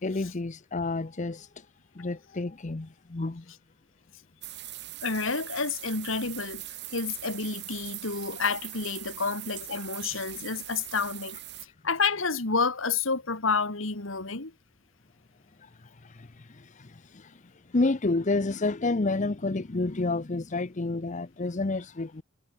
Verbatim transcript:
Elegies are just breathtaking. Rilke is incredible. His ability to articulate the complex emotions is astounding. I find his work uh, so profoundly moving. Me too. There's a certain melancholic beauty of his writing that resonates with me.